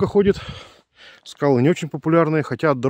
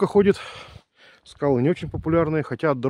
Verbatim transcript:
ходит. Скалы не очень популярные, хотя от дороги